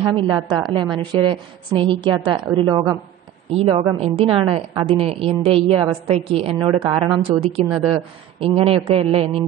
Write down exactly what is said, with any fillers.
സ്നേഹമില്ലാത്ത അല്ലെ മനുഷ്യരെ സ്നേഹിക്കാത്ത ഒരു ലോകം, ഈ ലോകം എന്തിനാണ് അതിന് എൻ്റെ ഈ അവസ്ഥയ്ക്ക് എന്നോട് കാരണം ചോദിക്കുന്നത്? ഇങ്ങനെയൊക്കെയല്ലേ നിന്റെ